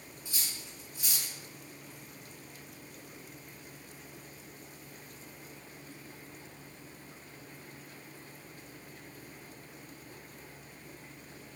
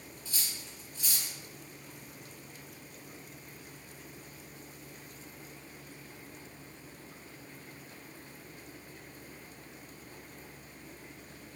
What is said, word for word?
(no speech)